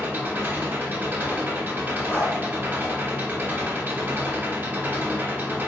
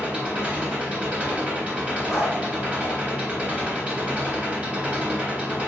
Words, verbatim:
(no speech)